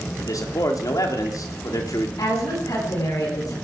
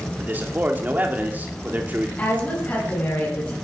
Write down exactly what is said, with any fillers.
but this affords no evidence for their truth. As was customary at the time,